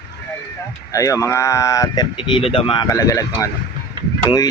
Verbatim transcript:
Ayun, mga thirty kilo daw mga kalagalag ng ano. Yung